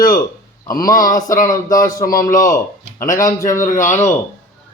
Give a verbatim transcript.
అమ్మ ఆసరా వృద్ధాశ్రమంలో అనగాం చేంద్రుగాను